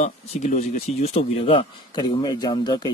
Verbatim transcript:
सिगी logic से use तो बिरगा करिगुम exam दा